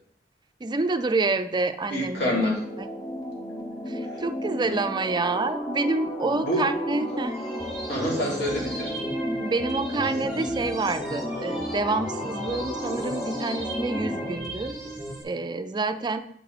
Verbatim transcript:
Bizim de duruyor evde Büyük annemlerin karnı. elinde. Çok güzel ama ya. Benim o Bu karne, heh, aha, sen söyle bitir. benim o karnede şey vardı. e, Devamsızlığım sanırım bir tanesinde yüz gündü. E, zaten